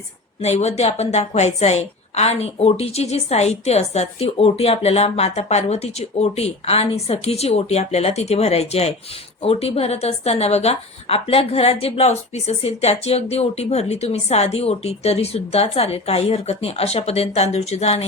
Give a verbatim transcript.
नैवेद्य आपण दाखवायचा आहे आणि ओटीची जी साहित्य असतात ती ओटी आपल्याला माता पार्वतीची ओटी आणि सखीची ओटी आपल्याला तिथे भरायची आहे। ओटी भरत असताना बघा आपल्या घरात जे ब्लाउज पीस असेल त्याची अगदी ओटी भरली तुम्ही साधी ओटी तरी सुद्धा चालेल, काही हरकत नाही। अशा पद्धतीने तांदूळचे दाणे